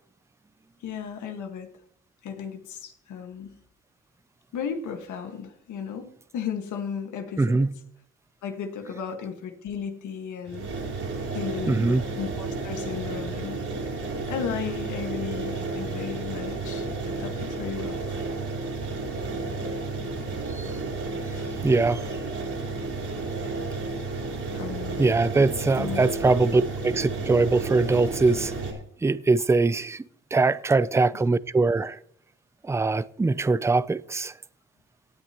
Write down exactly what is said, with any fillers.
Yeah, I love it. I think it's um, very profound, you know, in some Mm-hmm. episodes. Like they talk about infertility and the Mm-hmm. imposter syndrome, and I don't know. I, I really think they manage the topics very well. Yeah. Um, Yeah, that's uh, that's so probably what makes it enjoyable for adults is is they ta- try to tackle mature uh, mature topics.